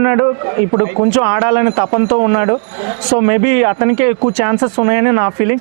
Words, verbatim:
ఉన్నాడు, ఇప్పుడు కొంచెం ఆడాలని తపంతో ఉన్నాడు. సో మేబీ అతనికే ఎక్కువ ఛాన్సెస్ ఉన్నాయని నా ఫీలింగ్.